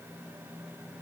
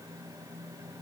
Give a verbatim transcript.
(no speech)